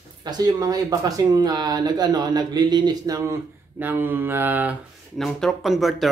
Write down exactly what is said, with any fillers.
Kasi yung mga iba kasing uh, nag ano, naglilinis ng ng uh, ng torque converter